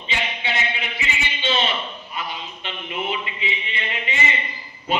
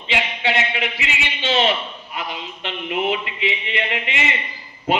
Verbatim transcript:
ఎక్కడెక్కడ తిరిగిందో అదంతా నోటికి ఏం చేయాలండి